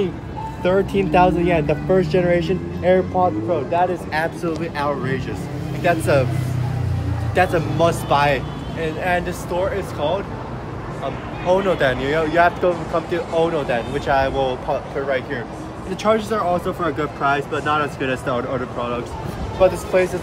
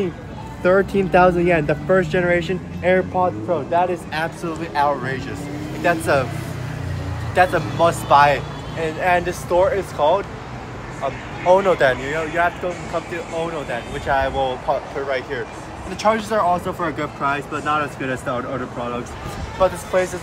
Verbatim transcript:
thirteen thousand yen, the first generation AirPods Pro. That is absolutely outrageous. Like, that's a that's a must buy. And and the store is called um, Onoden. You know, you have to go and come to Onoden, which I will put, put right here. And the charges are also for a good price, but not as good as the other products. But this place is